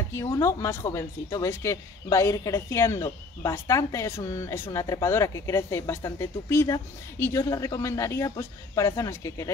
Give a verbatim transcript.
Aquí uno más jovencito, veis que va a ir creciendo bastante, es, un, es una trepadora que crece bastante tupida y yo os la recomendaría pues para zonas que queréis